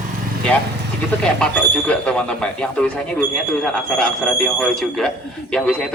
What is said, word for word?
Ya, itu kayak patok juga teman-teman. Yang tulisannya biasanya tulisan aksara-aksara Tionghoa juga, yang biasanya